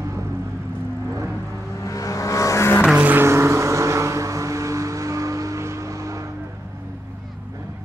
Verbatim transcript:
(no speech)